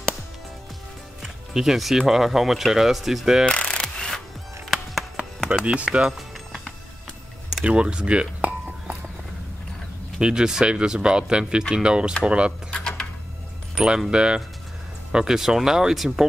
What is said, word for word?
You can see how, how much rust is there, but this stuff, it works good. It just saved us about ten to fifteen dollars for that clamp there. Okay, so now it's important